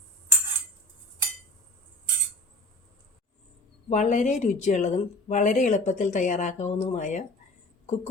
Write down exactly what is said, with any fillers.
വളരെ രുചിയുള്ളതും വളരെ എളുപ്പത്തിൽ തയ്യാറാക്കാവുന്നതുമായ